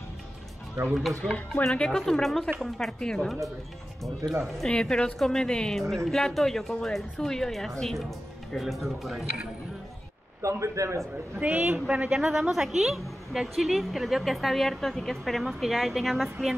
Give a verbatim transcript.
Bueno, aquí acostumbramos a compartir, ¿no? Eh, Feroz come de mi plato, yo como del suyo y así. Sí, bueno, ya nos vemos aquí del Chili's, que les digo que está abierto, así que esperemos que ya tengan más clientes.